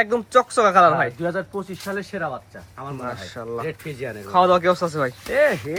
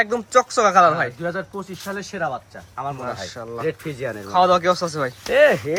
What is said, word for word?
একদম চকচকা কালার ভাই দুই হাজার পঁচিশ সালের সেরা বাচ্চা আমার মাশাআল্লাহ রেড ফিজিয়ানের। খাওয়া দাওয়া কি অবস্থা আছে ভাই?